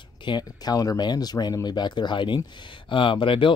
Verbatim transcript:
Calendar Man is randomly back there hiding. Uh, but I built